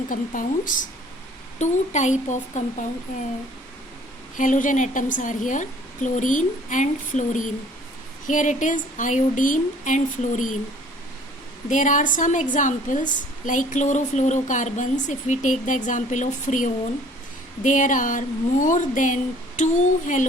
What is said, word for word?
compounds. Two type of compound uh, halogen atoms are here, chlorine and fluorine. Here it is iodine and fluorine. There are some examples like chlorofluorocarbons. If we take the example of freon, there are more than two halogen